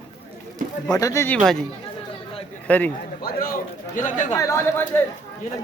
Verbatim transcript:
बटाट्याची भाजी खरी